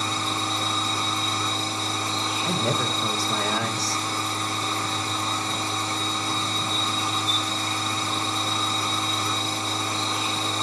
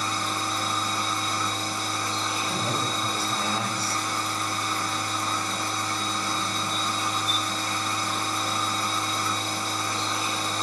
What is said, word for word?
I never close my eyes.